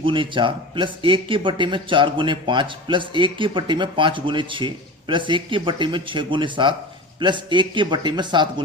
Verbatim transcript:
गुने चार प्लस एक के बटे में चार गुने पाँच प्लस एक के बटे में पाँच गुने छः प्लस एक के बटे में छः गुने सात प्लस एक के बटे में सात गुने